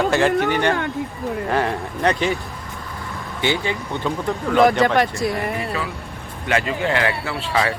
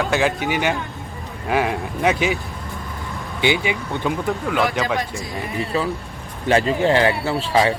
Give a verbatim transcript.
রাস্তাঘাট চিনি না। হ্যাঁ না খেয়েছি খেয়েছি প্রথম প্রথম তো লজ্জা পাচ্ছে ভীষণ লাজুকে একদম